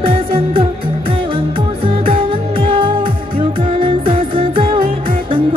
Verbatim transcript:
的线头，台湾不死的温柔，有个人傻死在为爱等候。